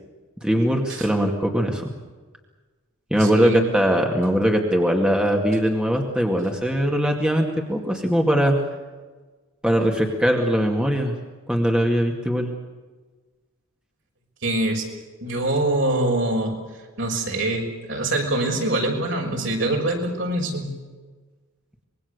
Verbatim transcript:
DreamWorks se la marcó con eso. Yo me acuerdo que Sí, hasta, yo me acuerdo que hasta igual la vi de nuevo, hasta igual hace relativamente poco, así como para, para refrescar la memoria, cuando la había visto igual. que es- yo no sé, o sea, el comienzo igual es bueno, no sé si te acuerdas del comienzo.